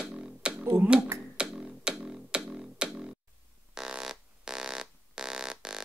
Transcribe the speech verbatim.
Au M O O C.